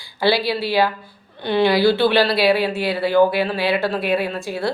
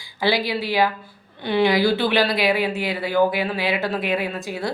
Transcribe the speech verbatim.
അല്ലെങ്കിൽ എന്ത് ചെയ്യുക, യൂട്യൂബിലൊന്നും കയറി എന്ത് ചെയ്യരുത്, യോഗയൊന്നും നേരിട്ടൊന്നും കയറി എന്ന് ചെയ്ത്